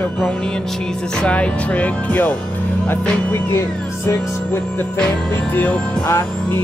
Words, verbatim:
Macaroni and cheese, a side trick, yo. I think we get six with the family deal. I need